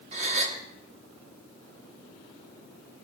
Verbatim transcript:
(no speech)